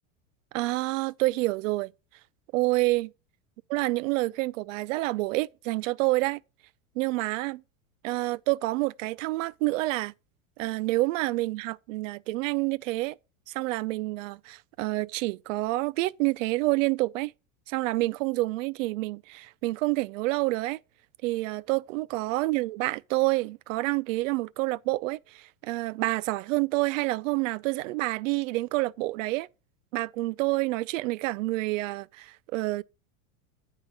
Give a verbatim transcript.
À, tôi hiểu rồi. Ôi, cũng là những lời khuyên của bà rất là bổ ích dành cho tôi đấy. Nhưng mà ờ, tôi có một cái thắc mắc nữa là ờ, nếu mà mình học ờ, tiếng Anh như thế, xong là mình ờ, ờ, chỉ có viết như thế thôi liên tục ấy, xong là mình không dùng ấy thì mình mình không thể nhớ lâu được ấy. Thì ờ, tôi cũng có nhờ bạn tôi có đăng ký cho một câu lạc bộ ấy. Ờ, bà giỏi hơn tôi hay là hôm nào tôi dẫn bà đi đến câu lạc bộ đấy ấy, bà cùng tôi nói chuyện với cả người ờ, ờ,